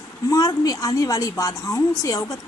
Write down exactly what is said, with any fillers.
मार्ग में आने वाली बाधाओं से अवगत